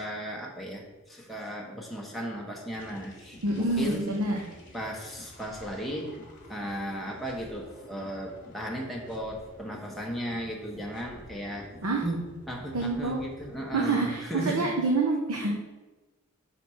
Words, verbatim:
apa ya, suka ngos-ngosan napasnya. Nah mungkin pas pas lari uh, apa gitu uh, tahanin tempo pernapasannya gitu, jangan kayak ah, ah, ah gitu. Uh -uh. Maksudnya gimana?